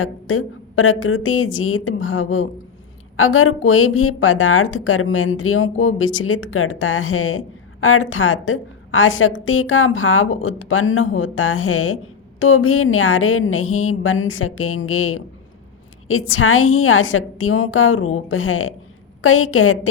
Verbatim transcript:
प्रकृति जीत भव। अगर कोई भी पदार्थ कर्मेंद्रियों को विचलित करता है अर्थात आसक्ति का भाव उत्पन्न होता है तो भी न्यारे नहीं बन सकेंगे। इच्छाएं ही आसक्तियों का रूप है। कई कहते